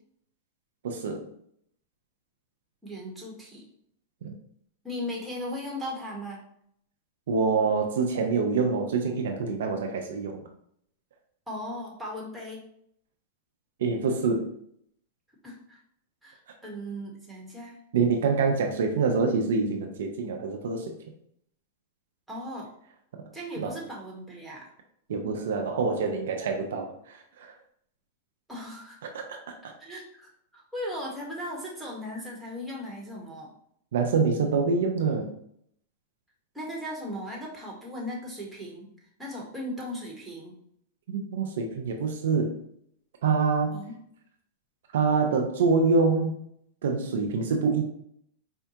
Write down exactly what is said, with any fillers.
不是。圆柱体，嗯，你每天都会用到它吗？我之前没有用哦，最近一两个礼拜我才开始用。哦，保温杯。诶，不是。嗯，想一下。你你刚刚讲水瓶的时候，其实已经很接近了，可是不是水瓶。哦，呃，这样也不是那保温杯啊。也不是啊。然后我觉得你应该猜不到。哦，为什么我才不知道是只有男生才会用的还是什么？男生女生都会用的。那个叫什么？那个跑步的那个水瓶，那种运动水瓶。运动水瓶也不是。它哦，它的作用跟水瓶是不一。